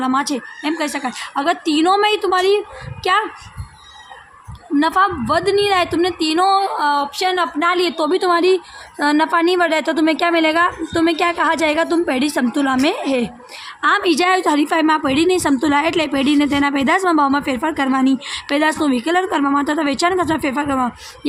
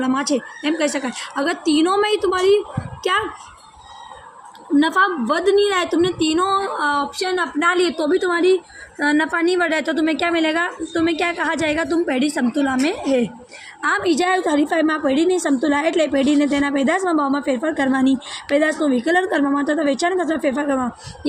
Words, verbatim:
માં છે એમ કહી શકાય। अगर तीनों में ही तुम्हारी क्या नफ़ा बढ़ नहीं रहा है, तुमने तीनों ऑप्शन अपना लिए तो भी तुम्हारी नफ़ा नहीं बढ़ रहा है, तो तुम्हें क्या मिलेगा, तुम्हें क्या कहा जाएगा, तुम पेढ़ी समतुला में है। आम ईजाय हरीफाईमां पेढ़ीनी समतुला एटले पेढ़ीने तेना पेदाशमां भावमां फेरफार करवानी, पेदाशनुं विकलन करवामां तथा वेचाण खर्चमां फेरफार करवा।